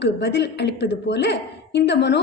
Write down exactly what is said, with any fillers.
பதில் அளிப்பது போல இந்த மனோ